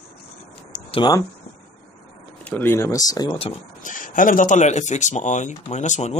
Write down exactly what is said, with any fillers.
تمام؟ خلينا بس ايوه تمام. هلا بدي اطلع الاف اكس مع اي ماينس واحد.